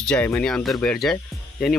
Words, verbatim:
जाए, मैंने अंदर बैठ जाए, यानी